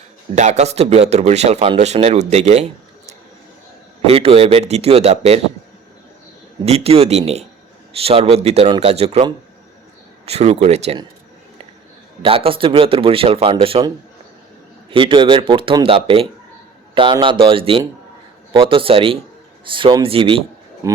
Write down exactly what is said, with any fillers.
ঢাকাস্থ বৃহত্তর বরিশাল ফাউন্ডেশনের উদ্যোগে হিটওয়েভের দ্বিতীয় ধাপের দ্বিতীয় দিনে শরবত বিতরণ কার্যক্রম শুরু করেছেন। ঢাকাস্থ বৃহত্তর বরিশাল ফাউন্ডেশন হিটওয়েভের প্রথম ধাপে টানা দশ দিন পথচারী, শ্রমজীবী